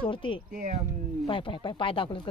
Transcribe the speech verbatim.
चोरते पाय पाय पाय पाय दाखवलं